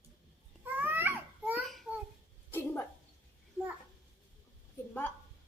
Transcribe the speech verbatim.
กินบะกินบะ